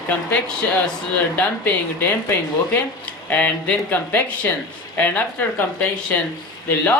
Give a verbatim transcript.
compaction uh, damping damping okay, and then compaction, and after compaction the